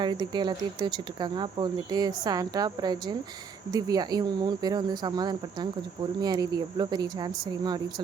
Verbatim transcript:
அழுதுகிட்டு எல்லாத்தையும் எடுத்து வச்சுட்ருக்காங்க. அப்போ வந்துட்டு சாண்ட்ரா, பிரஜன், திவ்யா இவங்க மூணு பேரும் வந்து சமாதானப்படுத்துறாங்க. கொஞ்சம் பொறுமையாக இருக்குது, எவ்வளோ பெரிய சான்ஸ் தெரியுமா அப்படின்னு சொல்லி